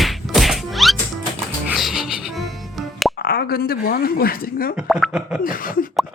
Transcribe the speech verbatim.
아 근데 뭐 하는 거야 지금?